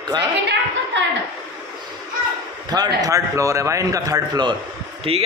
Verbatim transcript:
Third third floor है भाई इनका, थर्ड फ्लोर। ठीक है।